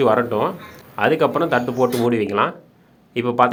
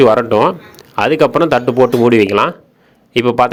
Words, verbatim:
வரட்டும். அதுக்கப்புறம் தட்டு போட்டு மூடி வைக்கலாம். இப்போ பார்த்து